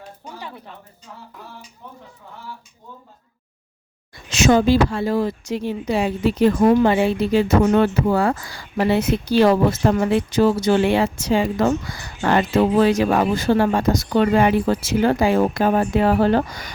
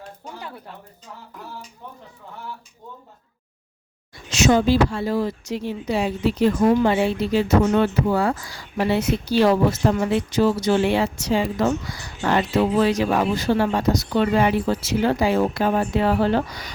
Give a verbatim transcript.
সবই ভালো হচ্ছে, কিন্তু একদিকে হোম আর একদিকে ধুনোর ধোয়া, মানে সে কি অবস্থা, আমাদের চোখ জ্বলে যাচ্ছে একদম। আর তবু এই যে বাবুসোনা বাতাস করবে আড়ি করছিল, তাই ওকে আবার দেওয়া হলো।